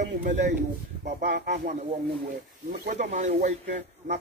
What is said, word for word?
mu mele yo baba ahwa na wo nwe me ko do ma yo wa ikan na